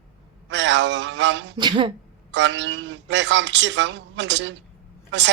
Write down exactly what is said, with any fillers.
ไม่เอาว่าก่อนในความคิดว่ามันจะ